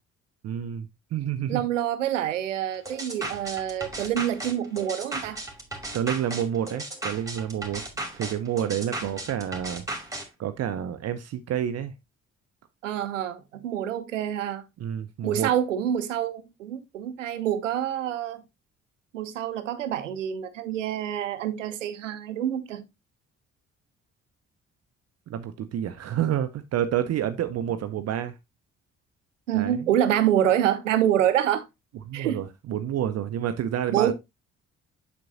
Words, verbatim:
Ừm. Long lo với lại ờ, cái gì ờ, Tờ Linh là chung một mùa đúng không ta? Tờ Linh là mùa một đấy, Tờ Linh là mùa một. Thì cái mùa đấy là có cả có cả em xê ca đấy. Ờ hờ, mùa đó ok ha. Ừm, mùa Mùa một. sau cũng mùa sau cũng cũng hay, mùa có mùa sau là có cái bạn gì mà tham gia anh trai Say Hi đúng không ta? Năm Phục Tuti à? tớ tớ thì ấn tượng mùa một và mùa ba Ừ. đấy. Ủa là ba mùa rồi hả? Ba mùa rồi đó hả? Bốn mùa rồi, bốn mùa rồi, nhưng mà thực ra thì ba Bốn.